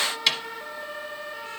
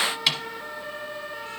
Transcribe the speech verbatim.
(no speech)